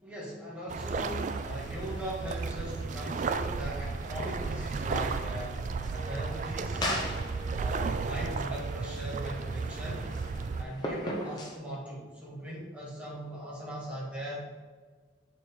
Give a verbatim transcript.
Yes, and also like yoga helps us to come to the activities like uh, diabetes, uh, high blood pressure medication, and even asthma too. So when uh, some asanas are there,